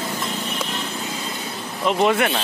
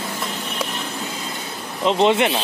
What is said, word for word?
ও বসবে না।